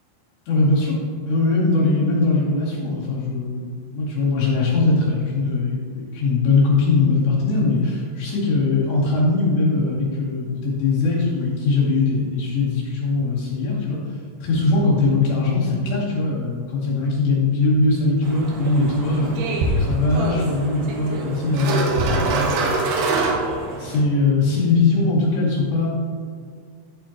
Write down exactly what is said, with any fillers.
Ah bah, bien sûr, mais même dans les même dans les relations, enfin je moi, tu vois, moi, j'ai la chance d'être avec une, heu, qu'une bonne copine, une bonne partenaire, mais je sais qu'entre amis ou même, heu, avec, heu, peut-être des ex ou avec qui j'avais eu des des sujets de discussion, heu, similaires, tu vois? Très souvent, quand tu évoques l'argent, ça clash, tu vois? Heu, quand il y en a un qui gagne mieux mieux sa vie que l'autre, oui et toi, heu, tu Game, travailles, je pause, gagne mieux que l'autre, TikTok. patati patata. C'est, heu, si les visions, en tout cas, elles sont pas